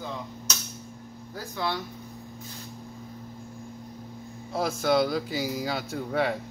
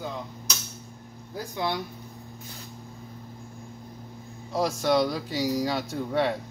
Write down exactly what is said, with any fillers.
So this one also looking not too bad.